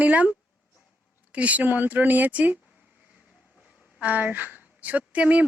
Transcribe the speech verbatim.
নিলাম, কৃষ্ণ মন্ত্র নিয়েছি। আর সত্যি আমি